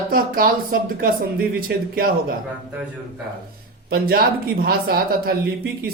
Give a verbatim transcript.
प्रातः काल शब्द का संधि विच्छेद क्या होगा? प्रातः जोड़ काल। पंजाब की भाषा तथा लिपि की